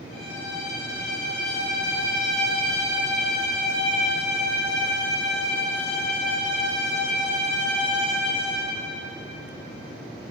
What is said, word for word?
(no speech)